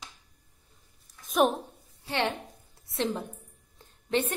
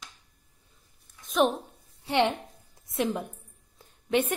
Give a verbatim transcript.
So here symbol. Basically